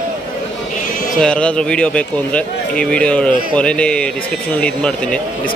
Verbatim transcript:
So ಯಾರಿಗಾದ್ರೂ video ಬೇಕು ಅಂದರೆ ಈ ವಿಡಿಯೋ ಕೊನೆಯಲ್ಲಿ ಡಿಸ್ಕ್ರಿಪ್ಷನಲ್ಲಿ ಇದು ಮಾಡ್ತೀನಿ.